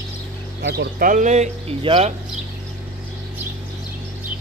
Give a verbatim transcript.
a cortarle y ya